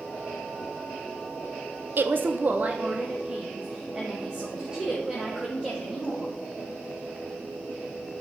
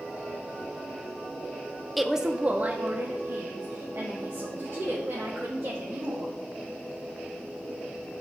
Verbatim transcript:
It was the wool I ordered at Haynes, and then we sold it too, and I couldn't get any more.